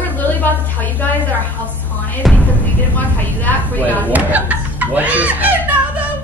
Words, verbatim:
We're literally about to tell you guys that our house is haunted because we didn't want to tell you that before you got here. What just happened?